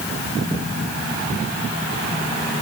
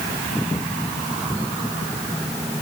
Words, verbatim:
(no speech)